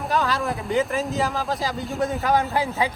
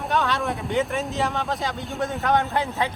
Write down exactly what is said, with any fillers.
કાવ સારું કે બે ત્રણ દી આમાં પછી આ બીજું બધું ખાવાનું ખાઈને થાય